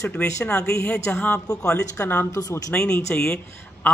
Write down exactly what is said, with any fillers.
Situation आ गई है जहां आपको कॉलेज का नाम तो सोचना ही नहीं चाहिए।